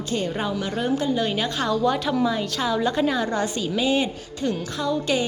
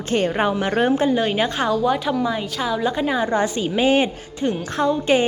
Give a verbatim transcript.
โอเคเรามาเริ่มกันเลยนะคะว่าทำไมชาวลัคนาราศีเมษถึงเข้าเก